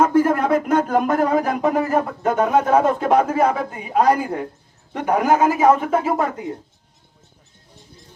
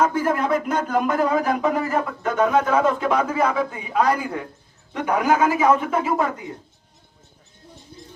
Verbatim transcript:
आप भी जब यहाँ पे इतना लंबा जब हमें जनपद में जब धरना चला था उसके बाद भी यहाँ पे आए नहीं थे, तो धरना करने की आवश्यकता क्यों पड़ती है?